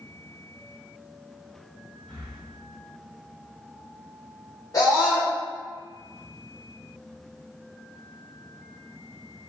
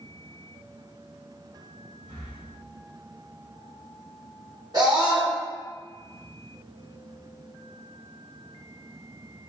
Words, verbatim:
(no speech)